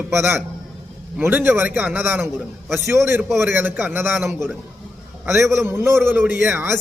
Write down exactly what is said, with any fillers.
இருப்பதால் முடிஞ்ச வரைக்கும் அன்னதானம் கொடுங்க. பசியோடு இருப்பவர்களுக்கு அன்னதானம் கொடுங்க. அதே போல முன்னோர்களுடைய